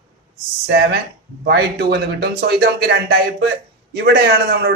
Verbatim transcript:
Seven by two എന്ന് കിട്ടും. So ഇത് നമുക്ക് രണ്ട് ടൈപ്പ് ഇവിടെയാണ് നമ്മൾ